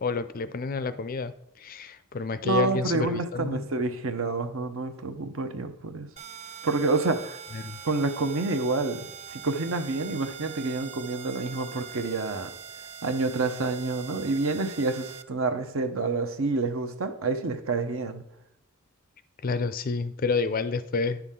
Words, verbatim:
o lo que le ponen a la comida. Por más que haya No, alguien pero igual hasta no supervisando. esté vigilado, no, no me preocuparía por eso. Porque, o sea, Claro. con la comida igual, si cocinas bien, imagínate que llevan comiendo la misma porquería año tras año, ¿no? Y vienes y haces una receta o algo así y les gusta, ahí sí les caes bien. Claro, sí, pero igual después.